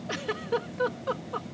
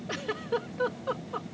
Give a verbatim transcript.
(no speech)